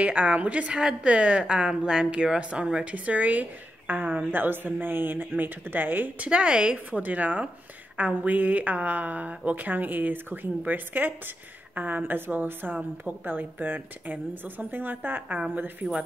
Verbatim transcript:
Um, we just had the um, lamb gyros on rotisserie. Um, that was the main meat of the day. Today, for dinner, um, we are, well, Kyung is cooking brisket, um, as well as some pork belly burnt ends or something like that, um, with a few other